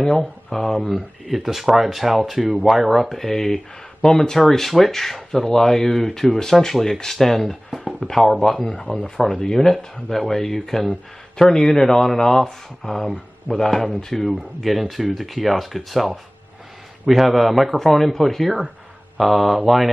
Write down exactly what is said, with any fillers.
Um, it describes how to wire up a momentary switch that allow you to essentially extend the power button on the front of the unit. That way you can turn the unit on and off um, without having to get into the kiosk itself. We have a microphone input here, uh, line